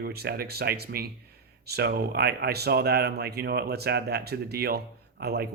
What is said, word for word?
which that excites me. So I, I saw that. I'm like, you know what, let's add that to the deal. I like